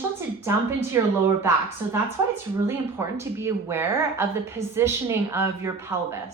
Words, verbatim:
to dump into your lower back. So that's why it's really important to be aware of the positioning of your pelvis.